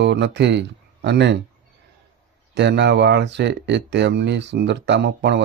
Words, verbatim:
નથી અને તેના વાળ છે એ તેમની સુંદરતામાં પણ